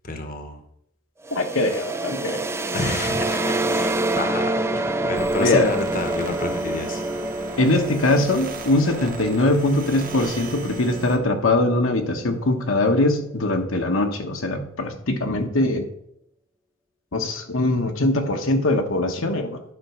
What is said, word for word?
Pero... Creo, creo. Bueno, pero esa era neta, ¿qué preferirías? En este caso, un setenta y nueve punto tres por ciento prefiere estar atrapado en una habitación con cadáveres durante la noche. O sea, prácticamente pues, un ochenta por ciento de la población, igual.